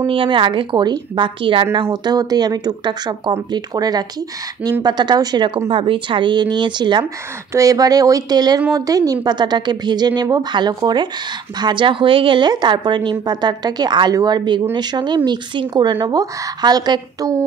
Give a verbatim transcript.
উনি আমি আগে করি, বাকি রান্না হতে হতেই আমি টুকটাক সব কমপ্লিট করে রাখি। নিম পাতাটাও সেরকমভাবেই ছাড়িয়ে নিয়েছিলাম। তো এবারে ওই তেলের মধ্যে নিম পাতাটাকে ভেজে নেব ভালো করে। ভাজা হয়ে গেলে তারপরে নিম পাতাটাকে আলু আর বেগুনের সঙ্গে মিক্সিং করে নেব হালকা একটু